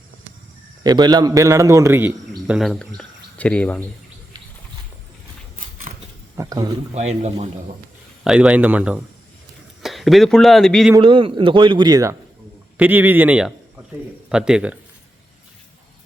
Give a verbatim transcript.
இப்போ எல்லாம் வேலை நடந்து கொண்டிருக்கி நடந்து கொண்டு சரி வாங்க வாய்ந்த மண்டபம் இது வாய்ந்த மண்டபம் இப்போ இது ஃபுல்லாக அந்த வீதி முழுவதும் இந்த கோயிலுக்குரியதான் பெரிய வீதி என்னையா பத்து ஏக்கர்